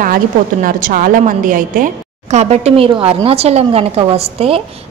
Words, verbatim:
ఆగిపోతున్నారు చాలామంది అయితే. కాబట్టి మీరు అరుణాచలం కనుక వస్తే